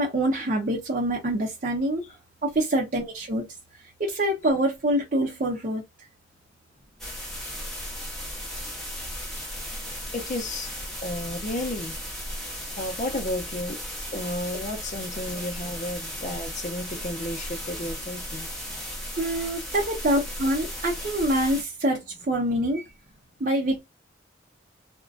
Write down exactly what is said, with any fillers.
my own habits or my understanding of a certain issues. It's a powerful tool for growth. It is uh, really. Uh, what about you? Uh, what's something you have read that significantly shifted your thinking? Hmm, that's a tough one. I think Man's Search for Meaning by Vic-